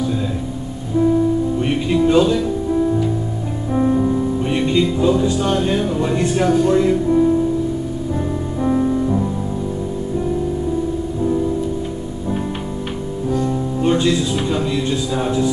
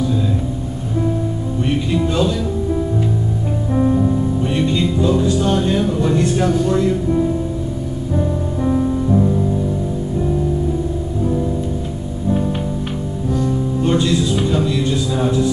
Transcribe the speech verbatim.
today. Will you keep building? Will you keep focused on Him and what He's got for you? Lord Jesus, we come to you just now, just